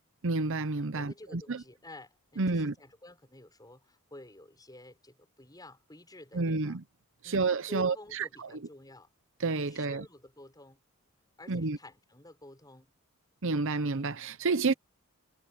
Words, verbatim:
明白明白，嗯，因为这个东西，哎，嗯，知识嗯。价值观可能有时候会有一些这个不一样不一致的地方。嗯，需嗯，要需要沟通就比较探讨的。重要，对，对对。深入的沟通，而且是嗯。坦诚的沟通。明白明白，所以其实